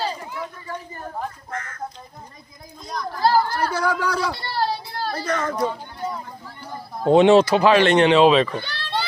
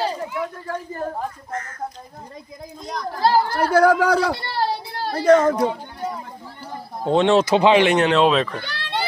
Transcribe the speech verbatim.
ਉਹਨੇ ਉੱਥੋਂ ਫੜ ਲਈਆਂ ਨੇ ਉਹ ਵੇਖੋ